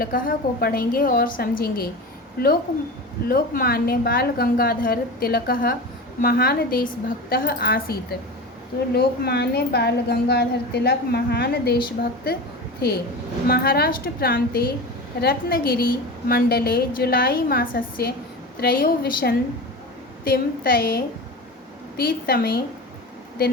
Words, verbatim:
कहा को पढ़ेंगे और समझेंगे। लोक लोकमान्य बाल गंगाधर तिलकः महान देशभक्तः आसीत्। तो लोकमान्य बाल गंगाधर तिलक महान देशभक्त थे। महाराष्ट्र प्रान्ते रत्नगिरी मंडले जुलाई मासस्य त्रयोविंशतितमे तमे